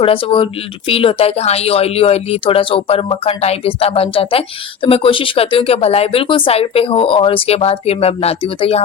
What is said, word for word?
थोड़ा सा वो फील होता है कि हाँ ये ऑयली ऑयली थोड़ा सा ऊपर मक्खन टाइप इस तरह बन जाता है। तो मैं कोशिश करती हूँ कि भलाई बिल्कुल साइड पे हो और उसके बाद फिर मैं बनाती हूँ। तो यहाँ